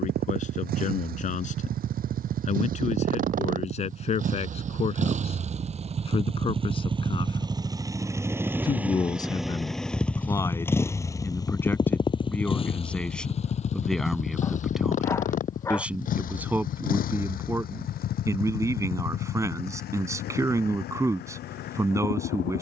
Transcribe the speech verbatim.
request of General Johnston, I went to his headquarters at Fairfax Courthouse for the purpose of conference. Two rules have been applied in the projected reorganization of the Army of the Potomac. In addition, it was hoped would be important in relieving our friends and securing recruits from those who wish